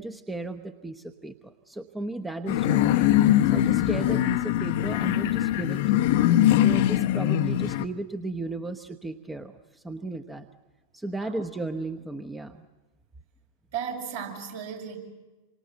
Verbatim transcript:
just tear off that piece of paper. So for me, that is journaling. So I just tear that piece of paper and then just give it to you know just probably just leave it to the universe to take care of, something like that. So that is journaling for me. Yeah. That's absolutely